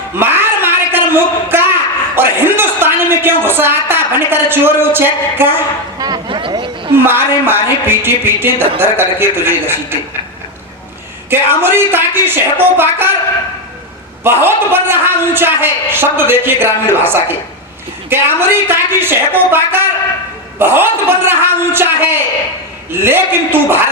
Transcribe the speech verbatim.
मार मार कर मुक्का और हिंदुस्तान में क्यों घुसाता बनकर चोरो चक्का। मारे मारे पीटे पीटे दत्तर करके तुझे घसीटे कि अमेरिका की शह को पाकर बहुत बन रहा ऊंचा है। शब्द देखिए ग्रामीण भाषा के कि अमेरिका की शह को पाकर बहुत बन रहा ऊंचा है, लेकिन तू भारत